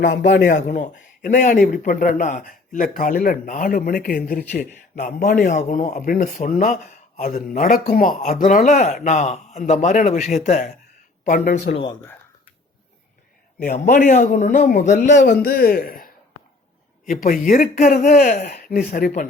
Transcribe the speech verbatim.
நான் அம்பானி ஆகணும். என்னையா நீ இப்படி பண்ணுறேன்னா, இல்லை காலையில் நாலு மணிக்கு எந்திரிச்சு நான் அம்பானி ஆகணும் அப்படின்னு சொன்னால் அது நடக்குமா, அதனால் நான் அந்த மாதிரியான விஷயத்த பண்ணுறேன்னு சொல்லுவாங்க. நீ அம்பானி ஆகணும்னா முதல்ல வந்து இப்போ இருக்கிறத நீ சரி பண்ண.